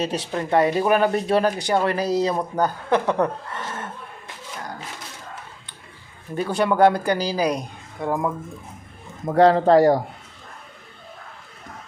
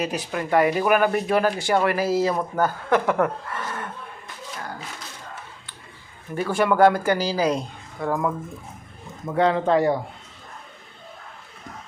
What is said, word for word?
Spring tayo. Hindi ko lang na-video na kasi ako naiiyamot na. Hindi ko siya magamit kanina eh. Pero mag magano tayo.